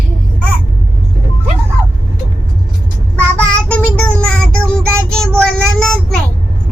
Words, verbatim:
बाबा आता मी दोन तुमच्याशी बोलणारच नाही.